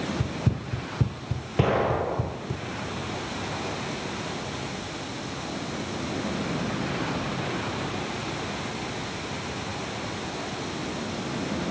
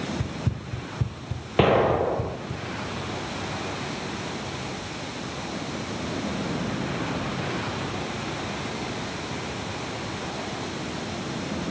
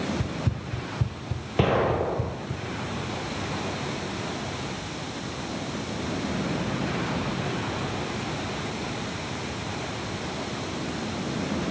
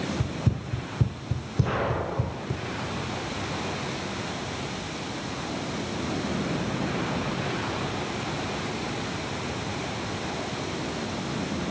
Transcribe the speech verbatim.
(no speech)